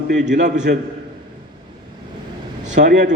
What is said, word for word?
ਤੇ ਜ਼ਿਲ੍ਹਾ ਪ੍ਰੀਸ਼ਦ ਸਾਰੀਆਂ